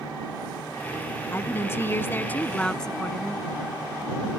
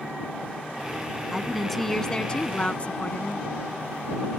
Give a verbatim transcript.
I put in two years there too. Blount supported him.